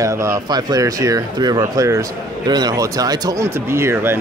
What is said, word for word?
I have uh, five players here, three of our players, they're in their hotel. I told them to be here by